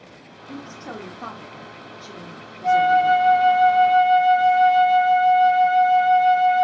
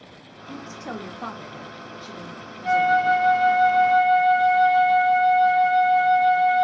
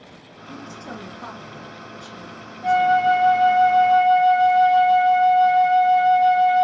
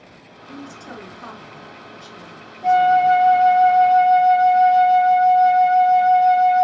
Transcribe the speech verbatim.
Please tell your father that Jim is over here.